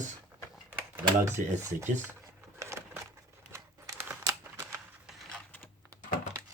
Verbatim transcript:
Galaxy S sekiz.